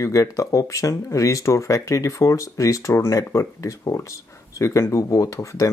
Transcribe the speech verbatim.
you get the option restore factory defaults, restore network defaults. So you can do both of them.